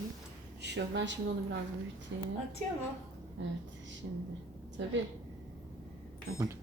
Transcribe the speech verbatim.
Şu, ben şimdi onu biraz büyüteyim. Atıyor mu? Evet, şimdi. Tabii. Hadi.